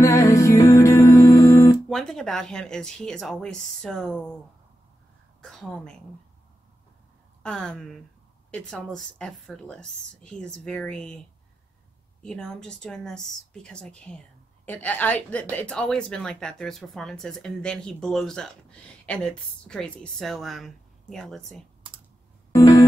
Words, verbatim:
that you do. One thing about him is he is always so calming. Um, it's almost effortless. He is very, you know, I'm just doing this because I can. It, I, it's always been like that. There's performances, and then he blows up, and it's crazy. So, um, yeah, let's see.